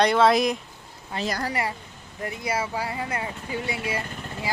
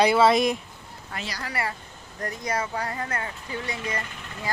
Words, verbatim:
આવ્યા અહીં અહીંયા હે ને દરિયા પાસે હે ને શિવલિંગ